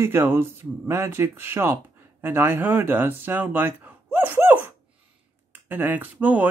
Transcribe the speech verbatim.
Wendigo's magic shop, and I heard a sound like woof woof, and I explored